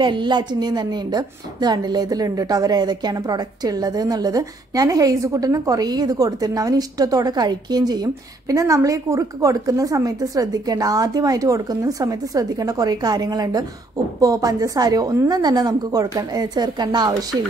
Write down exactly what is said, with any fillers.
എല്ലാറ്റിൻ്റെയും തന്നെ ഉണ്ട്. ഇത് കണ്ടില്ലേ, ഇതിലുണ്ട് കേട്ടോ അവർ ഏതൊക്കെയാണ് പ്രൊഡക്റ്റ് ഉള്ളത് എന്നുള്ളത്. ഞാൻ ഹെയ്സുകുട്ടന് കുറേ ഇത് കൊടുത്തിട്ടുണ്ട്, അവന് ഇഷ്ടത്തോടെ കഴിക്കുകയും ചെയ്യും. പിന്നെ നമ്മൾ ഈ കുറുക്ക് കൊടുക്കുന്ന സമയത്ത് ശ്രദ്ധിക്കേണ്ട, ആദ്യമായിട്ട് കൊടുക്കുന്ന സമയത്ത് ശ്രദ്ധിക്കേണ്ട കുറേ കാര്യങ്ങളുണ്ട്. ഉപ്പോ പഞ്ചസാരയോ ഒന്നും തന്നെ നമുക്ക് കൊടുക്കാൻ ചേർക്കേണ്ട ആവശ്യമില്ല.